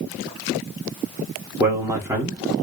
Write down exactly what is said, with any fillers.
Well, my friend.